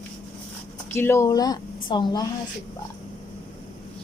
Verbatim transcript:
กิโลละซองละห้าสิบบาท